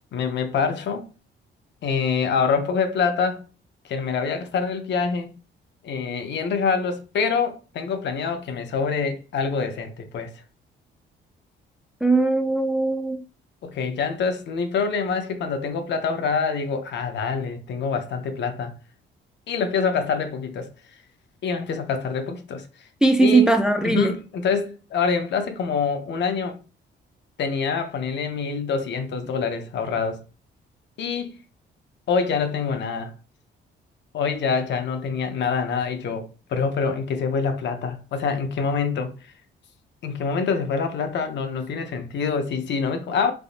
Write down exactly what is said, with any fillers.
Me, me parcho, eh, ahorro un poco de plata que me la voy a gastar en el viaje eh, y en regalos, pero tengo planeado que me sobre algo decente, pues. Mm, Ok, ya entonces mi problema es que cuando tengo plata ahorrada digo, ah, dale, tengo bastante plata. Y lo empiezo a gastar de poquitos. Y lo empiezo a gastar de poquitos. sí, sí, sí, Y pasa horrible. ujú, entonces, ahora ejemplo, hace como un año tenía, ponerle mil doscientos dólares ahorrados. Y hoy ya no tengo nada. Hoy ya, ya no tenía nada, nada. Y yo, bro, pero ¿en qué se fue la plata? O sea, ¿en qué momento? ¿En qué momento se fue la plata? No, no tiene sentido. Sí, sí, no me... Ah,